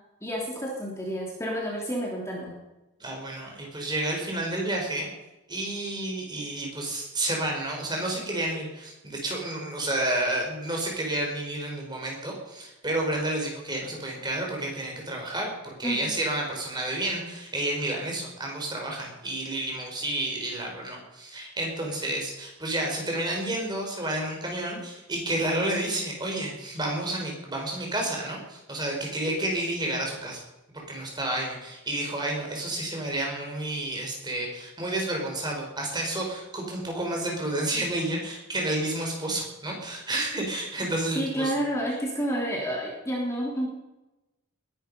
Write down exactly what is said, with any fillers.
y hace estas tonterías. Pero bueno, a ver, sígueme contando. Ah, bueno, y pues llega el final del viaje y y pues se van, ¿no? O sea, no se querían ir. De hecho, mm, o sea, no se querían ni ir en el momento, pero Brenda les dijo que ya no se podían quedar porque tenían que trabajar, porque ella Ujú. sí era una persona de bien, ella y Milaneso, ambos trabajan, y Lily Mousy y y Lalo no. Entonces, pues ya se terminan yendo, se van en un camión y que Lalo le dice: "Oye, vamos a mi vamos a mi casa", ¿no? O sea, que quería que Lily llegara a su casa, porque no estaba ahí. Y dijo: "Ay, no, eso sí se me haría muy, este, muy desvergonzado". Hasta eso ocupa un poco más de prudencia en ella que en el mismo esposo, ¿no? Entonces el Sí, esposo claro, es que es como de, ay, ya no.